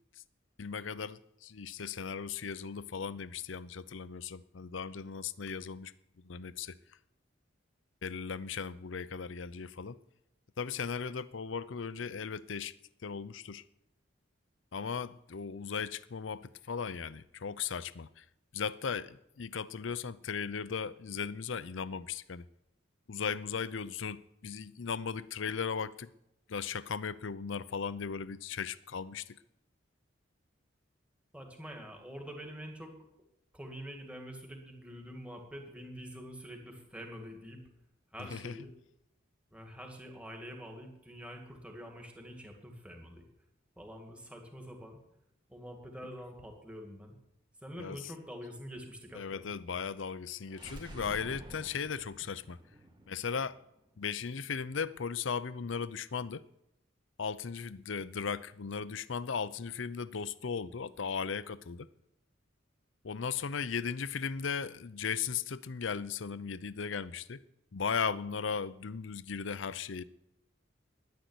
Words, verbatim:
Filme kadar işte senaryosu yazıldı falan demişti yanlış hatırlamıyorsam. Hani daha önceden aslında yazılmış bunların hepsi. Belirlenmiş hani buraya kadar geleceği falan. E tabii senaryoda Paul Walker önce elbet değişiklikler olmuştur. Ama o uzaya çıkma muhabbeti falan yani çok saçma. Biz hatta ilk hatırlıyorsan trailer'da izlediğimiz zaman inanmamıştık hani. Uzay muzay diyordu sonra biz inanmadık trailer'a baktık. Biraz şaka mı yapıyor bunlar falan diye böyle bir şaşıp kalmıştık. Saçma ya. Orada benim en çok komiğime giden ve sürekli güldüğüm muhabbet Vin Diesel'ın sürekli family deyip her şeyi ve her şeyi aileye bağlayıp dünyayı kurtarıyor ama işte ne için yaptım family falan böyle saçma sapan. O muhabbet her zaman patlıyorum ben. Seninle bunu Biraz çok dalgasını geçmiştik hatta. Evet evet bayağı dalgasını geçiyorduk ve ayrıca şey de çok saçma. Mesela beşinci filmde polis abi bunlara düşmandı. altıncı filmde Drak bunlara düşmandı. altıncı filmde dostu oldu. Hatta aileye katıldı. Ondan sonra yedinci filmde Jason Statham geldi sanırım. yedide gelmişti. Bayağı bunlara dümdüz girdi her şey.